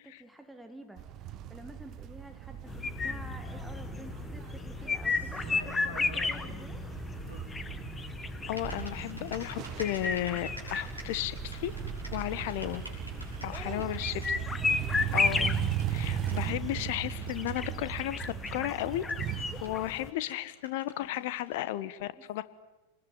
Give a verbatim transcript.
دي حاجه غريبه. فلما مثلا بتقوليها لحد بتاع ايه القرف ده انت بتكتب كده او كده. اه انا بحب قوي احط احط الشيبسي وعليه حلاوه او حلاوه بالشيبسي. اه بحبش احس ان انا باكل حاجه مسكره قوي وما بحبش احس ان انا باكل حاجه حادقه قوي ف... فب...